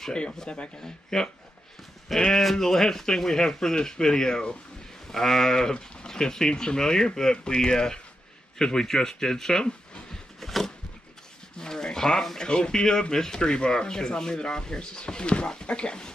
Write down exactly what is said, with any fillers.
Here you go, put that back in there. Yep. And the last thing we have for this video, uh, it's going to seem familiar, but we, uh, because we just did some. All right. Poptopia mystery boxes. I guess I'll move it off here. It's just a few boxes. Okay.